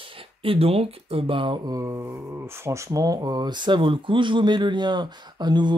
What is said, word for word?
Et donc, euh, ben, euh, franchement, euh, ça vaut le coup. Je vous mets le lien à nouveau